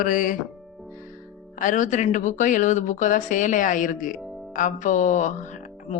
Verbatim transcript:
ஒரு அறுபத்தி ரெண்டு புக்கோ எழுபது புக்கோ தான் சேலே ஆயிருக்கு. அப்போது